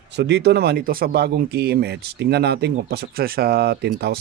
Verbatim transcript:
So dito naman ito sa bagong key image, tingnan natin kung pasok siya sa ten thousand.